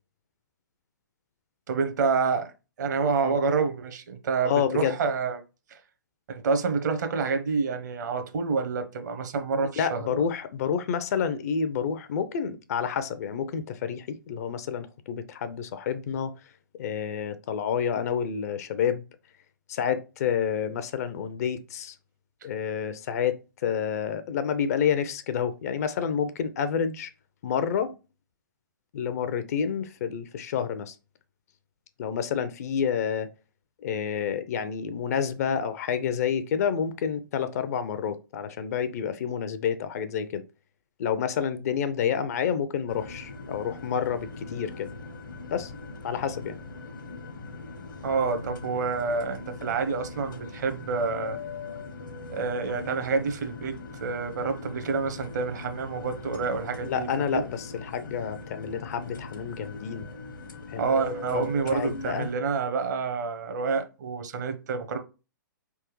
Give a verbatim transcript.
طب انت، يعني هو هو اجربه ماشي. انت اه بتروح بجد. آه، انت اصلا بتروح تاكل الحاجات دي يعني على طول، ولا بتبقى مثلا مرة في لا الشهر؟ بروح بروح مثلا ايه، بروح ممكن على حسب يعني، ممكن تفريحي اللي هو مثلا خطوبة حد صاحبنا، آه طلعايا انا والشباب. ساعات آه مثلا اون ديتس. آه ساعات آه لما بيبقى ليا نفس كده اهو، يعني مثلا ممكن افريج مرة لمرتين في ال- في الشهر مثلا. لو مثلا في آه آه يعني مناسبة او حاجة زي كده، ممكن تلات اربع مرات، علشان بقى بيبقى في مناسبات او حاجات زي كده. لو مثلا الدنيا مضيقة معايا ممكن مروحش، او اروح مرة بالكتير كده. بس على حسب يعني. اه طب وانت في العادي اصلا بتحب آه، آه، يعني تعمل الحاجات دي في البيت؟ آه، جربت قبل كده مثلا تعمل حمام وبط وراق والحاجات دي لا في انا لا، البيت؟ بس الحاجة بتعمل لنا حبة حمام جامدين. اه انا امي برضو بتعمل رجالة. لنا بقى رقاق وصينيه مكرونه